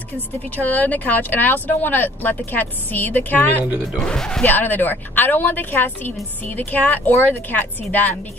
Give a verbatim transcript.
can sniff each other on the couch, and I also don't want to let the cat see the cat. You mean under the door? Yeah, under the door. I don't want the cats to even see the cat or the cat see them, because